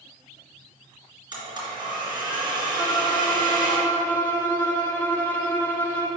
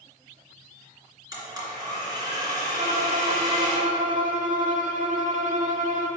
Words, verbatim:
(no speech)